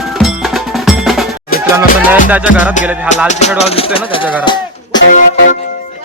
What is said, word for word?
मित्रांनो, संध्याकाळी त्याच्या घरात गेले. हा लाल तिकीटवाला दिसतोय ना, त्याच्या घरात.